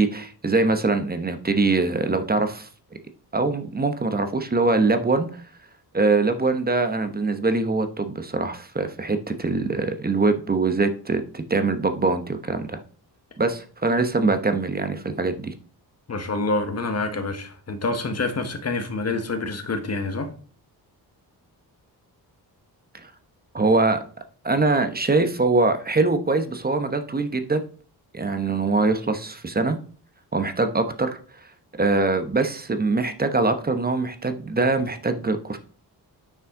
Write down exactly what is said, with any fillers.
زي مثلا نبتدي لو تعرف او ممكن ما تعرفوش اللي هو اللاب وان. آه، لاب وان ده انا بالنسبه لي هو التوب الصراحه في في حته ال- الويب، وازاي ت- تتعمل باك باونتي والكلام ده. بس فانا لسه بكمل يعني في الحاجات دي. ما شاء الله، ربنا معاك يا باشا. انت اصلا شايف نفسك يعني في مجال السايبر سيكيورتي يعني، صح؟ هو انا شايف هو حلو وكويس، بس هو مجال طويل جدا، يعني ان هو يخلص في سنه. هو محتاج اكتر. آه، بس محتاج على اكتر من هو محتاج، ده محتاج